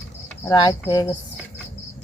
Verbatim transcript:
রাত হয়ে গেছে।